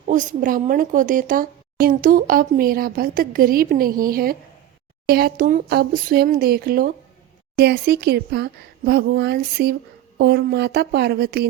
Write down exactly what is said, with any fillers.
उस ब्राह्मण को देता, किंतु अब मेरा भक्त गरीब नहीं है, यह तुम अब स्वयं देख लो। जैसी कृपा भगवान शिव और माता पार्वती